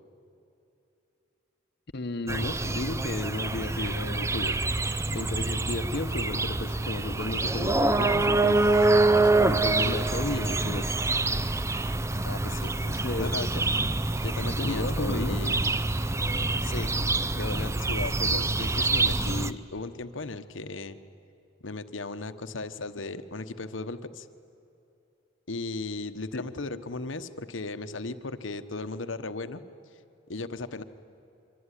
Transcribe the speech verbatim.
Mm, no, digo que es más divertido, no fútbol. Me parece divertido fútbol, pero pues como fútbol no se juega mucho, entonces pues no me lo hobby y pues Ay, sí. lo voy a dejar ya. Yo también Y tenía ya como hobby, de... Sí, yo antes jugaba fútbol. De hecho, sí me metí. Hubo un tiempo en el que me metí a una cosa de estas de un equipo de fútbol, pues. Y Sí. literalmente duró como un mes porque me salí porque todo el mundo era re bueno. Y yo pues apenas